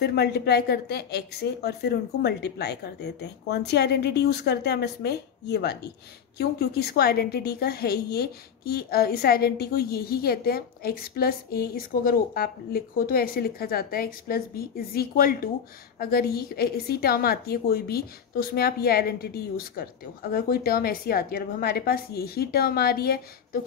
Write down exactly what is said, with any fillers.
फिर मल्टीप्लाई करते हैं एक्स से और फिर उनको मल्टीप्लाई कर देते हैं। कौन सी आइडेंटिटी यूज़ करते हैं हम इसमें? ये वाली। क्यों? क्योंकि इसको आइडेंटिटी का है ये कि इस आइडेंटिटी को ये ही कहते हैं एक्स प्लस ए। इसको अगर आप लिखो तो ऐसे लिखा जाता है x plus B is equal to, अगर ये ऐसी टर्म आती है कोई भी तो उसमें आप ये आइडेंटिटी यूज़ करते हो। अगर कोई टर्म ऐसी आती है और अब हमारे पास यही टर्म आ रही है तो